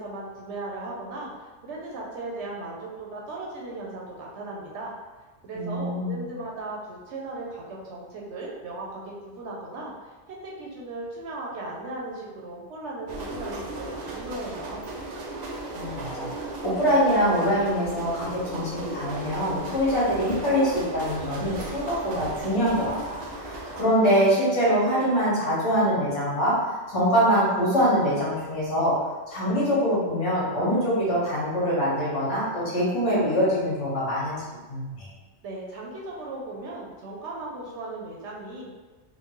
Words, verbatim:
만 구매하려 하거나 브랜드 자체에 대한 만족도가 떨어지는 현상도 나타납니다. 그래서 음, 브랜드마다 두 채널의 가격 정책을 명확하게 구분하거나 혜택 기준을 투명하게 안내하는 식으로 혼란을 방지하는 게 중요해요. 어, 오프라인이랑 온라인에서 가격 정책이 다르면 소비자들이 헷갈릴 수 있다는 점이 생각보다 중요한 것 같아요. 그런데 실제로 할인만 자주 하는 매장과 정가만 고수하는 매장 중에서 장기적으로 보면 어느 쪽이 더 단골을 만들거나 또 재구매로 이어지는 경우가 많은지 궁금해. 네, 장기적으로 보면 정가만 호소하는 매장이